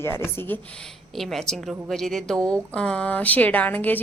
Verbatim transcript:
ਜਾ ਰਹੇ ਸੀਗੇ। ਇਹ ਮੈਚਿੰਗ ਰਹੂਗਾ ਜੀ, ਇਹਦੇ ਦੋ ਸ਼ੇਡ ਆਣਗੇ ਜੀ।